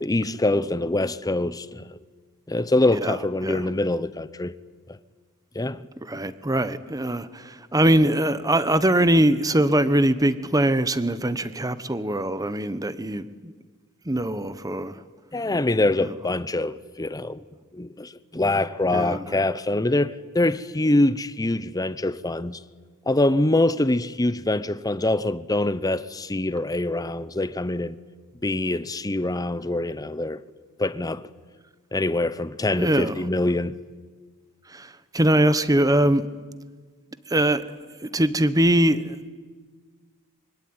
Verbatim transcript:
the East Coast and the West Coast. Uh, it's a little yeah, tougher when yeah. you're in the middle of the country. But yeah. Right, right. Uh, I mean, uh, are, are there any sort of like really big players in the venture capital world? I mean, that you know of, or? Yeah, I mean, there's a bunch of, you know, BlackRock, yeah. Capstone. I mean, they're they're huge, huge venture funds. Although most of these huge venture funds also don't invest seed or A rounds. They come in in B and C rounds where, you know, they're putting up anywhere from ten to yeah. fifty million. Can I ask you, um, uh, to to be